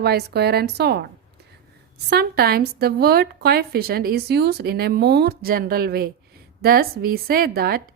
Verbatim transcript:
y square and so on. Sometimes the word coefficient is used in a more general way. Thus, we say that